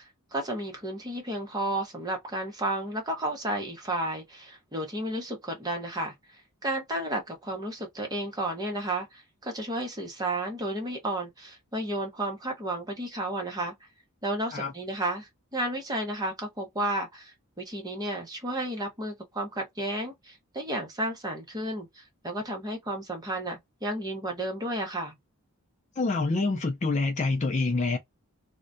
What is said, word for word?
ก็จะมีพื้นที่เพียงพอสำหรับการฟังแล้วก็เข้าใจอีกฝ่ายโดยที่ไม่รู้สึกกดดันนะคะการตั้งหลักกับความรู้สึกตัวเองก่อนเนี่ยนะคะก็จะช่วยให้สื่อสารโดยที่ไม่อ่อนไม่โยนความคาดหวังไปที่เขาอะนะคะแล้วนอกจากนี้ครับนะคะงานวิจัยนะคะก็พบว่าวิธีนี้เนี่ยช่วยรับมือกับความขัดแย้งได้อย่างสร้างสรรค์ขึ้นแล้วก็ทำให้ความสัมพันธ์อะยั่งยืนกว่าเดิมด้วยอะค่ะ ถ้าเราเริ่มฝึกดูแลใจตัวเองแล้ว